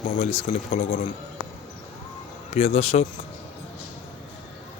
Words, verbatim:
Mobile স্ক্রিনে follow করুন। প্রিয় দর্শক,